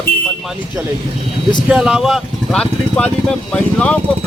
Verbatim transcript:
मनमानी चलेगी। इसके अलावा रात्रि पाली में महिलाओं को